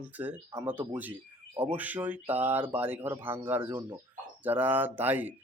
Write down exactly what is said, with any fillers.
বলছে আমরা তো বুঝি, অবশ্যই তার বাড়িঘর ভাঙ্গার জন্য যারা দায়ী